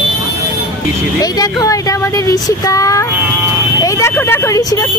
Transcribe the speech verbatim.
এই দেখো এটা আমাদের ঋষিকা, এই দেখো দেখো ঋষিকা